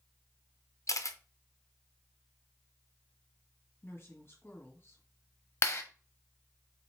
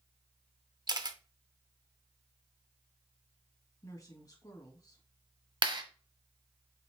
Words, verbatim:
Nursing squirrels.